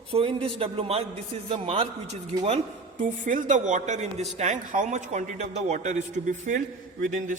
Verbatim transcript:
So in this W mark, this is the mark which is given to fill the water in this tank. How much quantity of the water is to be filled within this